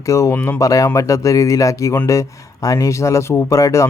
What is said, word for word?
ഒന്നും പറയാൻ പറ്റാത്ത രീതിയിലാക്കിക്കൊണ്ട് അനീഷ് നല്ല സൂപ്പറായിട്ട്